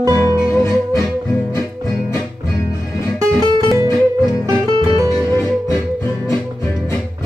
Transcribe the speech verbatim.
(no speech)